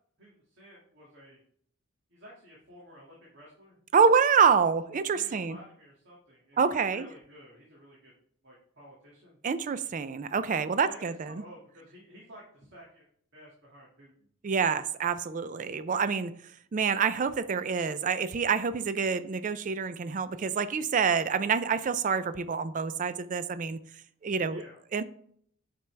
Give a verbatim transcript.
fifty Cent was a he's actually a former Olympic wrestler. Oh, wow! I believe Interesting. Vladimir something, and he's Okay. really good. He's a really good, like, politician. Interesting. Okay, well, that's Gave me good some then. hope because he he's like the second best behind Putin. Yes, absolutely. Well, I mean, man, I hope that there is. I if he I hope he's a good negotiator and can help because like you said, I mean, I I feel sorry for people on both sides of this. I mean, you know, Yeah. and